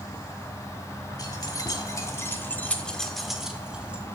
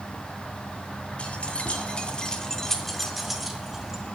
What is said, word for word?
(no speech)